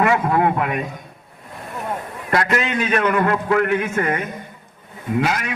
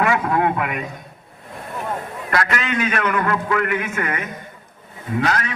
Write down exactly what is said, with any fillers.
হ'ব পাৰে তাকেই নিজে অনুভৱ কৰি লিখিছে নাই